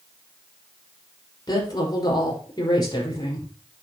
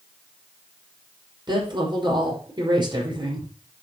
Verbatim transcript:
Death level doll erased everything.